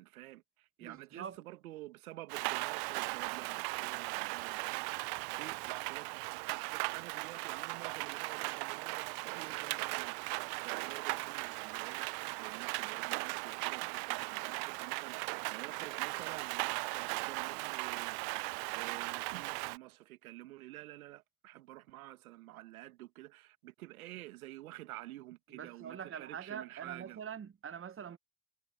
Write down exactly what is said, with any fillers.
فاهم؟ يعني تحس بالضبط. برضه بسبب الدراسة وبسبب ضغط الحياة وبسبب في اختلاف الثقافات، أنا دلوقتي يعني أنا معظم اللي باقعد أعمله باختار له زي ما باقول لك، يعني هو بيكون الأولويات للناس اللي هم معاك وكده وتحس إن ساعات تبقى مثلًا هيخرج مثلًا فقدان منه آآ نازلين مثلًا مصيف يكلموني، لا، لا، لا، لأ، باحب أروح معاها مثلًا مع اللي قدّي وكده، بتبقى إيه، زي واخد عليهم كده بس وما أقول لك على تتحرجش حاجة، من أنا حاجة. مثلًا أنا مثلًا